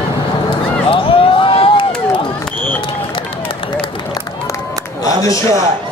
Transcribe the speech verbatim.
On the shot.